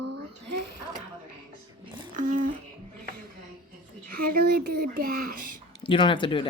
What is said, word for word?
Uh, how do we do a dash? You don't have to do a dash.